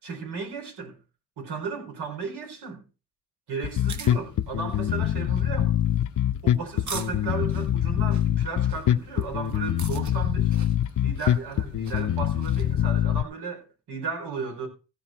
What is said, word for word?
çekinmeyi geçtim. Utanırım, utanmayı geçtim. Gereksiz bunlar. Adam mesela şey yapabiliyor ama o basit sohbetler ucundan bir şeyler çıkartabiliyor. Adam böyle doğuştan bir lider, yani liderlik vasfı da değil mi sadece? Adam böyle lider oluyordu.